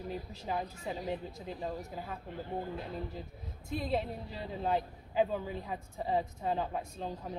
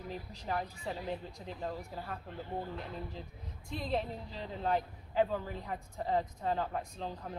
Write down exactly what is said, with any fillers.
Me pushing out into centre mid, which I didn't know was going to happen, but Morgan getting injured, Tia getting injured, and like everyone really had to, t uh, to turn up, like Salon coming